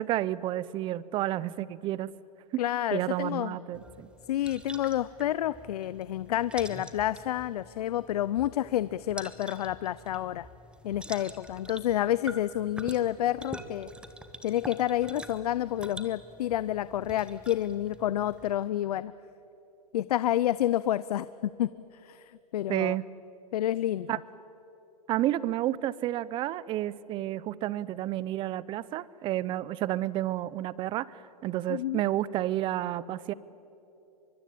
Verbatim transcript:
acá y podés ir todas las veces que quieras. Claro, ir a yo tomar tengo, mate, sí. sí, tengo dos perros que les encanta ir a la playa, los llevo, pero mucha gente lleva a los perros a la playa ahora, en esta época. Entonces a veces es un lío de perros que tenés que estar ahí rezongando porque los míos tiran de la correa, que quieren ir con otros y bueno, y estás ahí haciendo fuerza. pero, sí. pero es lindo. A, a mí lo que me gusta hacer acá es eh, justamente también ir a la plaza. Eh, me, yo también tengo una perra, entonces uh-huh. me gusta ir a pasear